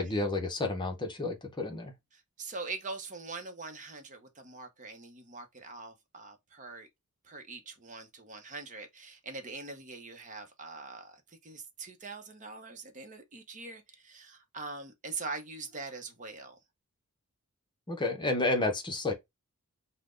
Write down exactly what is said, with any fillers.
Like, do you have, like, a set amount that you like to put in there? So it goes from one to one hundred with a marker, and then you mark it off uh, per per each one to one hundred. And at the end of the year, you have uh, I think it's two thousand dollars at the end of each year. Um, and so I use that as well. Okay, and and that's just, like